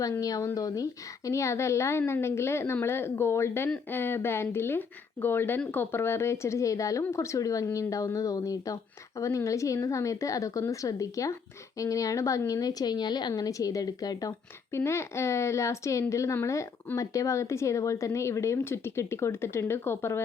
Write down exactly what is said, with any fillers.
ഭംഗിയാവും തോന്നി. ഇനി അതല്ല എന്നുണ്ടെങ്കിൽ നമ്മൾ ഗോൾഡൻ ബാൻഡിൽ ഗോൾഡൻ കോപ്പർ വയർ വെച്ചിട്ട് ചെയ്താലും കുറച്ചുകൂടി ഭംഗി ഉണ്ടാവും എന്ന് തോന്നി കേട്ടോ. അപ്പോൾ നിങ്ങൾ ചെയ്യുന്ന സമയത്ത് അതൊക്കെ ഒന്ന് ശ്രദ്ധിക്കുക. എങ്ങനെയാണ് ഭംഗി എന്ന് വെച്ച് കഴിഞ്ഞാൽ അങ്ങനെ ചെയ്തെടുക്കുക കേട്ടോ. പിന്നെ ലാസ്റ്റ് എൻഡിൽ നമ്മൾ മറ്റേ ഭാഗത്ത് ചെയ്ത പോലെ തന്നെ ഇവിടെയും ചുറ്റി കെട്ടി കൊടുത്തിട്ടുണ്ട് കോപ്പർ വയർ